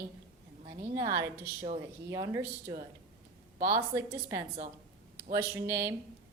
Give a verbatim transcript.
And Lenny nodded to show that he understood. Boss licked his pencil. "What's your name?"